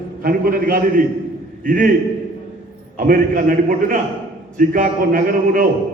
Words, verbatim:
కనుక్కునేది కాదు. ఇది ఇది అమెరికా నడిబొడ్డున చికాగో నగరములో